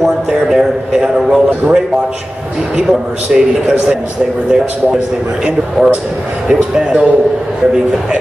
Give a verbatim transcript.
weren't there. There, they had a Rolex. Great watch. People were Mercedes because they, they were there as long as they were in or it was bad.